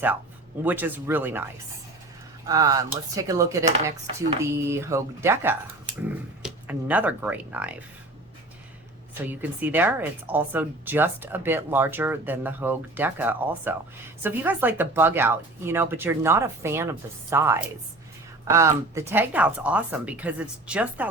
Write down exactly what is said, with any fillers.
itself, which is really nice. Um, let's take a look at it next to the Hogue Deca. Another great knife. So you can see there, it's also just a bit larger than the Hogue Deca also. So if you guys like the bug out, you know, but you're not a fan of the size, um, the tagged out's awesome because it's just that